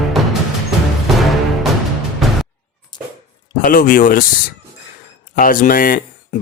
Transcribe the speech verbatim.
hello viewers, आज मैं